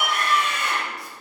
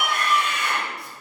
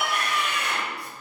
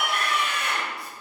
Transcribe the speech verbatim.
(no speech)